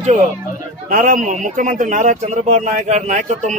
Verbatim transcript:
నారా ముఖ్యమంత్రి నారా చంద్రబాబు నాయుడు గారి నాయకత్వం